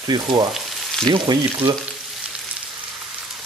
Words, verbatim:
最后啊，灵魂一泼。